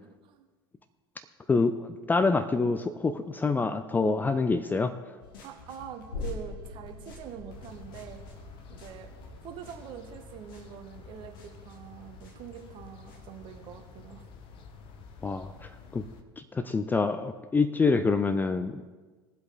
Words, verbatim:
그 다른 악기도 소- 혹- 설마 더 하는 게 있어요? 아, 아, 그 잘 치지는 못하는데 이제 코드 정도는 칠 수 있는 거는 일렉기타, 뭐 통기타 정도인 것 같아요. 와, 그 기타 진짜 일주일에 그러면은